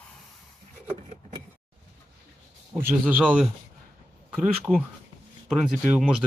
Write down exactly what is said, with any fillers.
Отже, зажали кришку. В принципі, ви можете